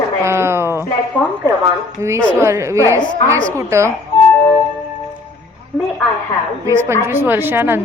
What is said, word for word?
platform क्रमांक वीस वीस वीस कुठं वीस पंचवीस वर्षानंतर